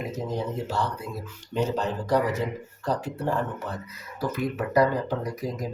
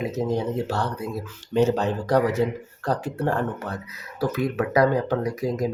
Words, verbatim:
निकलेंगे यानी कि भाग देंगे मेरे वायु का वजन का कितना अनुपात। तो फिर बट्टा में अपन लिखेंगे